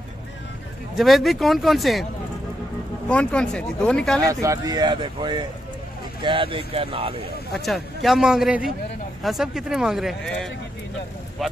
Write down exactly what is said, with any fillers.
जवेद भाई कौन कौन से हैं? कौन कौन से जी? दो निकाले थे। है देखो ये क्या नाल है। अच्छा क्या मांग रहे हैं जी? हाँ सब कितने मांग रहे हैं?